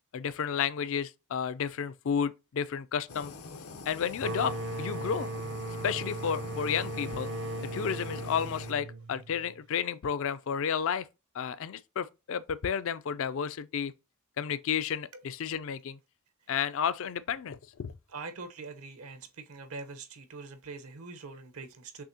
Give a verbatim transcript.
uh, different languages, uh, different food, different customs. And when you adopt, you grow. Especially for for young people, the tourism is almost like a training training program for real life, uh, and it's pre- uh, prepare them for diversity, communication, decision making, and also independence. I totally agree. And speaking of diversity, tourism plays a huge role in breaking